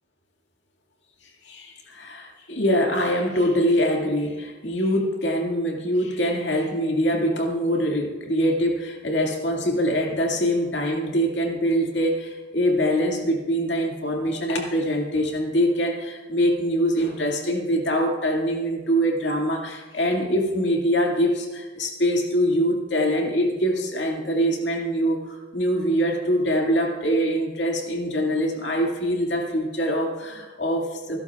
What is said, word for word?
Yeah, I am totally agree. Youth can youth can help media become more creative, responsible. At the same time, they can build a, a balance between the information and presentation. They can make news interesting without turning into a drama. And if media gives space to youth talent, it gives encouragement new new viewers to develop a interest in journalism. I feel the future of of